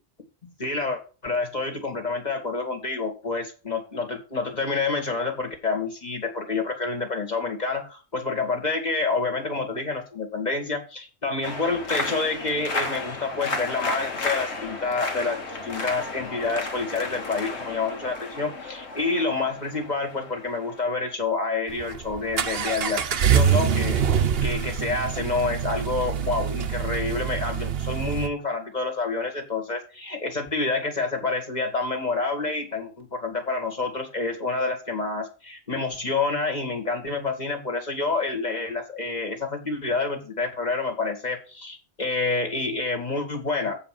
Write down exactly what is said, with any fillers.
Sí, la verdad estoy completamente de acuerdo contigo. Pues no, no te, no te terminé de mencionar de porque a mí sí, de porque yo prefiero la independencia dominicana. Pues porque aparte de que, obviamente, como te dije, nuestra independencia, también por el hecho de que eh, me gusta pues ver la marcha de las distintas, de las distintas entidades policiales del país, me llama mucho la atención. Y lo más principal, pues porque me gusta ver el show aéreo, el show de, de, de aviación, ¿no? Que, que, que se hace, ¿no? Es algo, wow, increíble. Me, yo soy muy, muy fanático de los aviones, entonces esa actividad que se hace para ese día tan memorable y tan importante para nosotros es una de las que más me emociona y me encanta y me fascina. Por eso yo, el, el, las, eh, esa festividad del veintisiete de febrero me parece eh, y, eh, muy, muy buena.